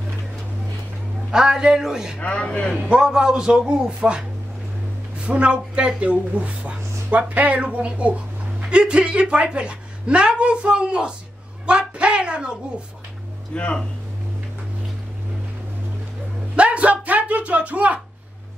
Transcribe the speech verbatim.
Haleluya. Amen. Ngoba uzokufa. Ufuna uqede ukufa. Kwaphela ukumku. Ithi iBhayibheli nakufa uMose kwaphela nokufa. Yeah. Bengizokuthatha uJoshua